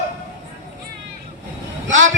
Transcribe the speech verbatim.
నా